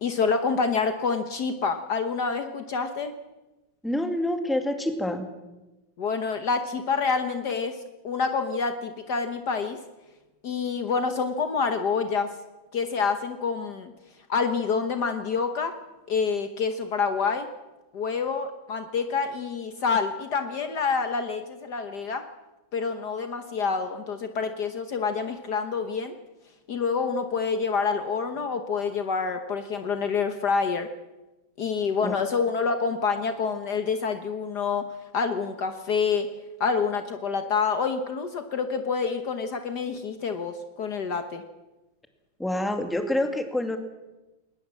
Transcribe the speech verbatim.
y solo acompañar con chipa. ¿Alguna vez escuchaste? No, no, no, ¿qué es la chipa? Bueno, la chipa realmente es una comida típica de mi país y bueno, son como argollas que se hacen con almidón de mandioca, eh, queso paraguay, huevo, manteca y sal. Y también la, la leche se le agrega, pero no demasiado. Entonces, para que eso se vaya mezclando bien y luego uno puede llevar al horno o puede llevar, por ejemplo, en el air fryer. Y bueno, eso uno lo acompaña con el desayuno, algún café, alguna chocolatada o incluso creo que puede ir con esa que me dijiste vos, con el latte. Wow, yo creo que con